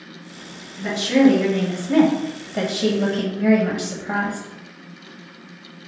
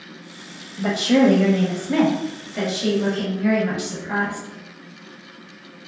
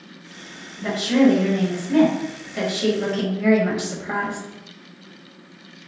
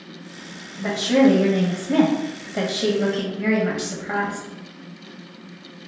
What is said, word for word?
"But surely your name is Smith," said she, looking very much surprised.